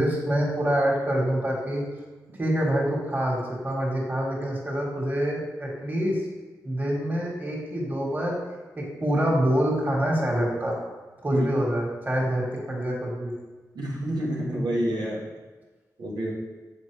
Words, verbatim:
इसमें थोड़ा ऐड कर दूँ ताकि ठीक है भाई तू खा, जितना मर्ज़ी खा, लेकिन इसके साथ तुझे एटलीस्ट दिन में एक ही दो बार एक पूरा बोल खाना है सैलेड का, कुछ भी हो जाए, चाहे धरती फट जाए कुछ भी। वही है यार, वो भी